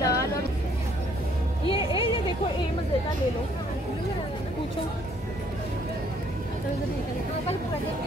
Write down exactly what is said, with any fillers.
दाल और ये ए ये देखो ए मजे का ले लो, पूछो।